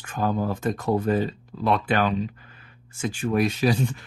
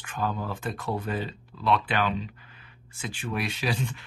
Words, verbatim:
trauma of the COVID lockdown situation